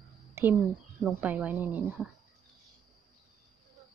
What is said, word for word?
ทิ่มลงไปไว้ในนี้นะคะ